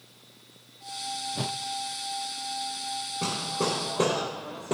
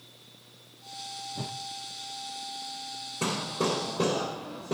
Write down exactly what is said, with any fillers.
(no speech)